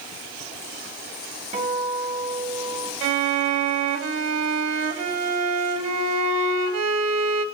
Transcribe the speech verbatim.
(no speech)